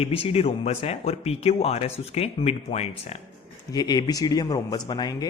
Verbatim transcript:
ABCD rhombus है और PQ RS उसके मिड पॉइंट्स हैं। ये एबीसीडी हम रोम्बस बनाएंगे।